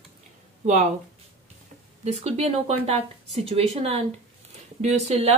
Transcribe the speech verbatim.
Wow. This could be a no contact situation, and do you still love